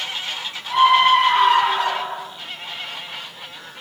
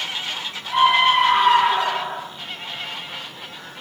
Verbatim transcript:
(no speech)